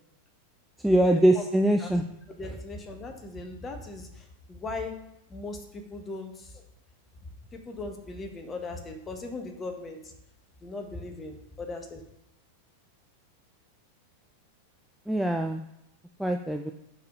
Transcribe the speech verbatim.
to your come that destination. your destination. That is a that is why most people don't people don't believe in other states, because even the government do not believe in other states. Yeah, quite agree.